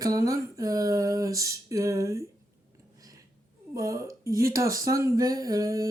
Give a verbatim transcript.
Kanal'ın e, e, Yiğit Arslan ve e,